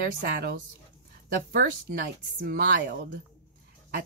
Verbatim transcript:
their saddles. The first knight smiled